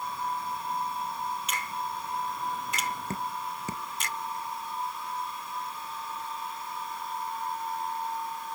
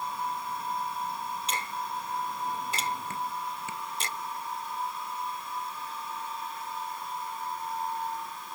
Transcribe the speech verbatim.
(no speech)